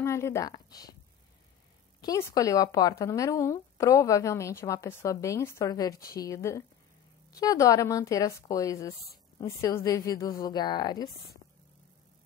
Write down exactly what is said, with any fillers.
personalidade. Quem escolheu a porta número um, provavelmente é uma pessoa bem extrovertida, que adora manter as coisas em seus devidos lugares,